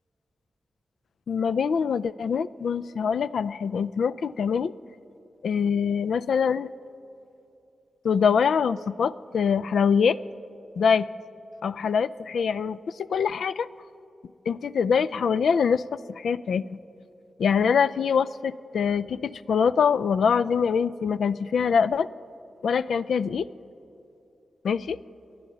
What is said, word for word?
ما بين المجالات، بص هقولك على حاجة انت ممكن تعملي. آه مثلا تدوري على وصفات آه، حلويات دايت او حلويات صحية. يعني بصي كل حاجة انت تقدري تحوليها للنسخة الصحية بتاعتها. يعني انا في وصفة آه، كيكة شوكولاتة، والله العظيم يا بنتي ما كانش فيها لبن ولا كان فيها دقيق. ماشي.